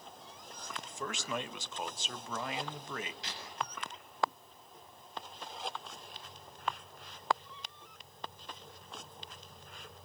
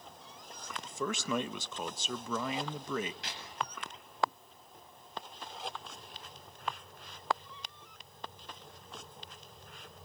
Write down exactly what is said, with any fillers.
First knight was called Sir Brian the Brave.